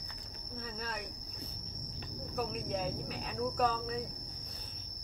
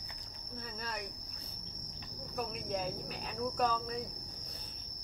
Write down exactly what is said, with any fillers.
Hằng ơi, con đi về với mẹ nuôi con đi.